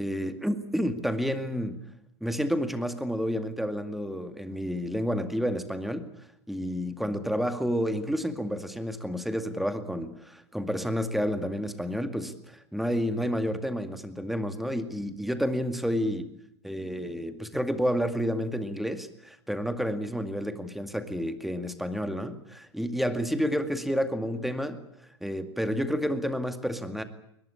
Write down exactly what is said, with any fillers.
Eh, también me siento mucho más cómodo, obviamente, hablando en mi lengua nativa, en español, y cuando trabajo, incluso en conversaciones como serias de trabajo con, con personas que hablan también español, pues no hay, no hay mayor tema y nos entendemos, ¿no? Y, y- y yo también soy, eh, pues creo que puedo hablar fluidamente en inglés, pero no con el mismo nivel de confianza que, que en español, ¿no? Y, y al principio creo que sí era como un tema, eh, pero yo creo que era un tema más personal.